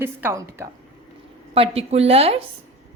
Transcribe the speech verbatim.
Discount का। Particulars